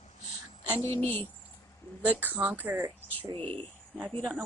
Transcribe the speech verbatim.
underneath the conker tree. Now if you don't know